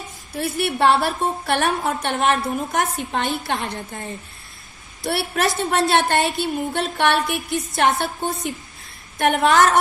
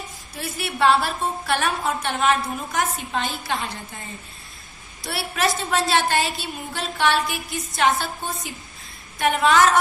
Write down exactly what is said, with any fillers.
तो इसलिए बाबर को कलम और तलवार दोनों का सिपाही कहा जाता है। तो एक प्रश्न बन जाता है कि मुगल काल के किस शासक को तलवार